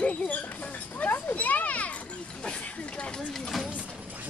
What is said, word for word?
What's that?